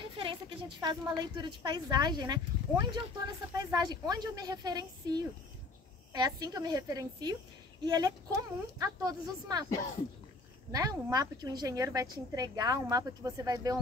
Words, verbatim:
referência que a gente faz uma leitura de paisagem, né? Onde eu tô nessa paisagem? Onde eu me referencio? É assim que eu me referencio e ele é comum a todos os mapas, né? Um mapa que o engenheiro vai te entregar, um mapa que você vai ver um